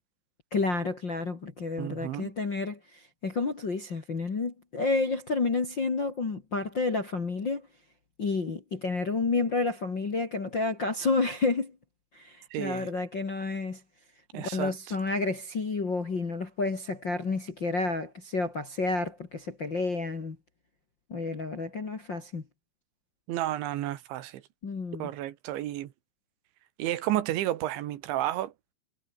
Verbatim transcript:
Claro, claro, porque de verdad que Ujú. tener, es como tú dices, al final eh, ellos terminan siendo como parte de la familia y, y tener un miembro de la familia que no te haga caso es, la Sí, verdad que no es, o cuando exacto. son agresivos y no los puedes sacar ni siquiera que se va a pasear porque se pelean. Oye, la verdad que no es fácil. No, no, no es fácil. Mm, Correcto. Y, y es como te digo, pues en mi trabajo.